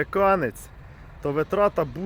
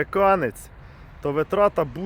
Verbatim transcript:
Американець, то витрата